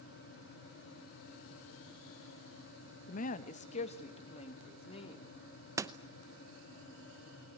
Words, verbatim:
The man is scarcely to blame for his name.